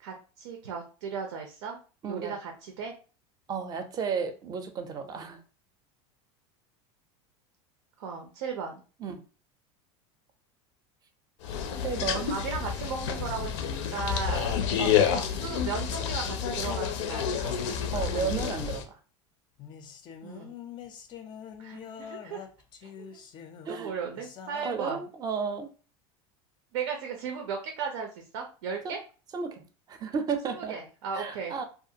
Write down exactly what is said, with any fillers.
같이 곁들여져 있어? 응, 요리가 야, 같이 돼? 어, 야채 무조건 들어가. 그럼 칠 번. 응. 칠 번. 밥이랑 같이 먹는 거라고 했으니까 어디야? 국수는 면 종류가 같이 들어가지 않아. 어, 면은 안 들어가. 미스터 Moon, 미스터 Moon, you're up too soon. 너무 어려운데? 팔 번. 어. 내가 지금 질문 몇 개까지 할 수 있어? 열 개? 스무 개. 스무 개. 아, 오케이. 아,